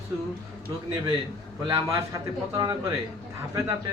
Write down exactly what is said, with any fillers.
কিছু লোক নেবে বলে আমার সাথে প্রতারণা করে ধাপে ধাপে